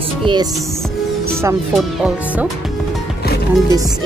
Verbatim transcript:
This is some food also, and this